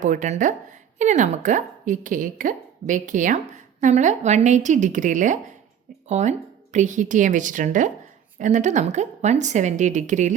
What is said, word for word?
പോയിട്ടുണ്ട്. ഇനി നമുക്ക് ഈ കേക്ക് ബേക്ക് ചെയ്യാം. നമ്മൾ വൺ എയ്റ്റി ഡിഗ്രിയിൽ ഓവൻ പ്രീ ഹീറ്റ് ചെയ്യാൻ വെച്ചിട്ടുണ്ട്. എന്നിട്ട് നമുക്ക് വൺ സെവൻറ്റി ഡിഗ്രിയിൽ